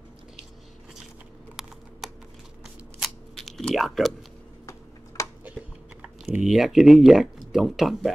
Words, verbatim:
Yakum. Yakety yak, don't talk back.